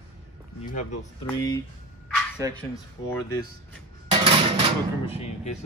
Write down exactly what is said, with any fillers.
You have those three sections for this cooker machine. Okay, so